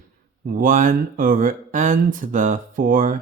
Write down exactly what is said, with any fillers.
one over n to the four